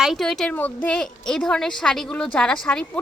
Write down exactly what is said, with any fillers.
light ওয়েটের মধ্যে এই ধরনের শাড়িগুলো যারা শাড়ি